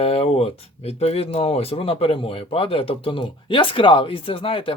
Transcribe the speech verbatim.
Е, от, відповідно, ось руна перемоги падає. Тобто, ну, яскрав. І це, знаєте,